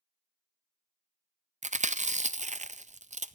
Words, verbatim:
(no speech)